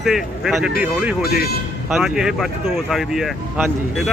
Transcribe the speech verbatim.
ਤੇ ਫਿਰ ਗੱਡੀ ਹੌਲੀ ਹੋ ਜੇ ਤਾਂ ਕਿ ਇਹ ਬਚਤ ਹੋ ਸਕਦੀ ਹੈ। ਹਾਂਜੀ।